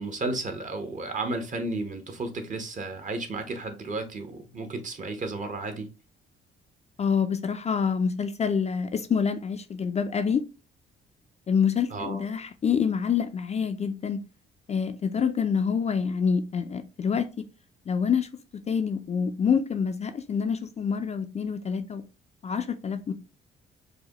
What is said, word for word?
مسلسل أو عمل فني من طفولتِك لسه عايش معاكِ لحد دلوقتي وممكن تسمعيه كذا مرّة عادي؟ آه، بصراحة مسلسل اسمه لن أعيش في جلباب أبي، المسلسل آه. ده حقيقي معلّق معايا جدًا، آآ لدرجة إن هو يعني أ أ دلوقتي لو أنا شُفته تاني وممكن ما ازهقش إن أنا أشوفه مرّة واتنين وتلاتة وعشرة آلاف مرّة.